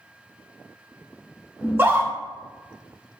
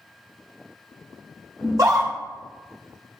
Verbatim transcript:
(no speech)